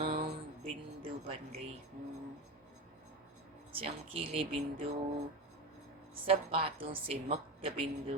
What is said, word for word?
बिंदु बन गई हूँ, चमकीले बिंदु, सब बातों से मुक्त बिंदु।